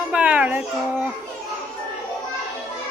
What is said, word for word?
બાળકો